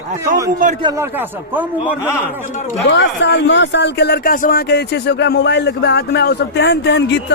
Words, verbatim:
कम उम्र के लड़का सब कम उम्र के दस साल नौ साल के लड़का सब अहाँ के जे छै से ओकरा मोबाइल देखबै हाथ में और सब तेहन तेहन गीत